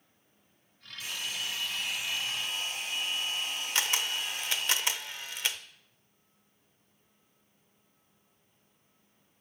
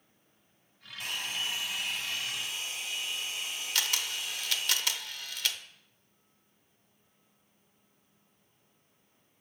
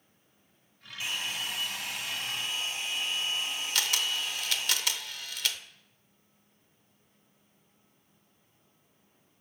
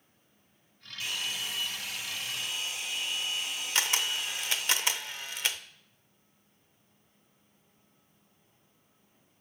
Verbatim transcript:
(no speech)